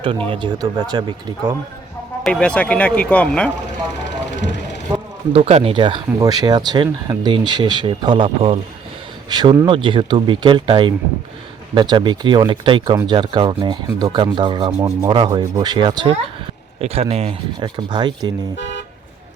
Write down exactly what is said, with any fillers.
তো নিয়ে যেহেতু বেচা বিক্রি কম, এই বেচা কিনা কি কম না? দোকানিরা বসে আছেন দিন শেষে ফলাফল শূন্য, যেহেতু বিকেল টাইম বেচা বিক্রি অনেকটাই কম, যার কারণে দোকানদাররা মন মরা হয়ে বসে আছে। এখানে এক ভাই তিনি